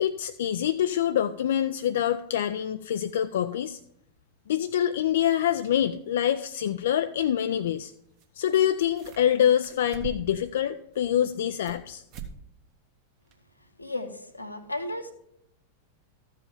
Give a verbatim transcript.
It's easy to show documents without carrying physical copies. Digital India has made life simpler in many ways. So, do you think elders find it difficult to use these apps? Yes, uh, elders